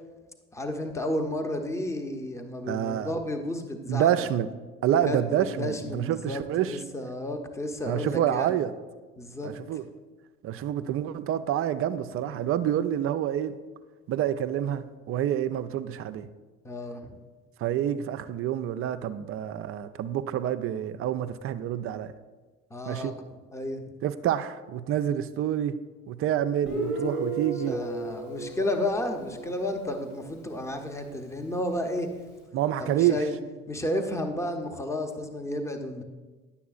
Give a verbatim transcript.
عارف انت اول مرة دي لما الموضوع بيبوظ بتزعل دشمل. لا ده بجد الدشمل، انا دشمل شفت بالظبط. وش، لسه اه كنت لسه انا هقول اشوفه لك يعني. يعيط، اشوفه بالظبط. اشوفه كنت ممكن تقعد تعيط جنبه الصراحه. الواد بيقول لي اللي هو ايه، بدأ يكلمها وهي ايه ما بتردش عليه، اه فيجي في اخر اليوم يقول لها طب آه، طب بكره بقى بي- اول ما تفتحي بيرد عليا. ماشي، اه ايوه. تفتح وتنزل ستوري وتعمل وتروح وتيجي. مشكلة بقى مشكلة بقى انت المفروض تبقى معاه في الحتة دي، لان هو بقى ايه، ما هو ما طب مش حكاليش. هي... مش هيفهم بقى انه خلاص لازم يبعد